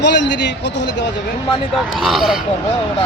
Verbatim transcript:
বলেন দিদি কত হলে দেওয়া যাবে? মানে তো